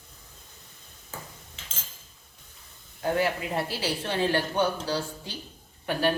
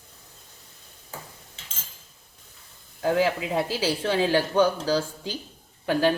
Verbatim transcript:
હવે આપણે ઢાંકી દઈશું અને લગભગ દસ થી પંદર